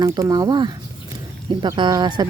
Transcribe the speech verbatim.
nang tumawa. Baka sabi